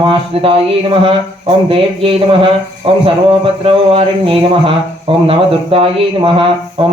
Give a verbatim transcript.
आश्रितायै नमः ओम देव्यै नमः ओम सर्वोपद्रववारिण्यै नमः ओम नवदुर्गायै नमः ओम